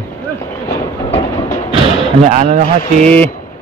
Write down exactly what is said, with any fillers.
Ano, ano na kasi